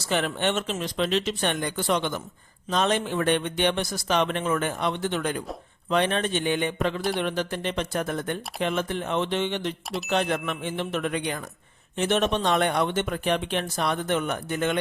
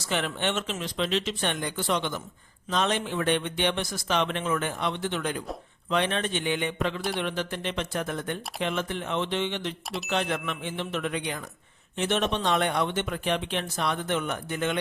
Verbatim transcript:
നമസ്കാരം, ഏവർക്കും news point YouTube ചാനലിലേക്ക് സ്വാഗതം. നാളെയും ഇവിടെ വിദ്യാഭ്യാസ സ്ഥാപനങ്ങളുടെ അവധി തുടരും. വയനാട് ജില്ലയിലെ പ്രകൃതി ദുരന്തത്തിന്റെ പശ്ചാത്തലത്തിൽ കേരളത്തിൽ ഔദ്യോഗിക ദുഃഖാചരണം ഇന്നും തുടരുകയാണ്. ഇതോടൊപ്പം നാളെ അവധി പ്രഖ്യാപിക്കാൻ സാധ്യതയുള്ള ജില്ലകളെ